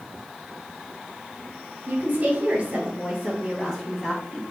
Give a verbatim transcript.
You can stay here, said the boy, suddenly aroused from his apathy.